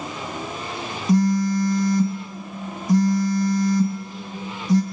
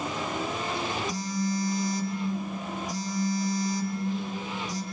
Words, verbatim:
(no speech)